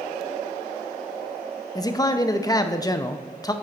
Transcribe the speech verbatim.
As he climbed into the cab of the General,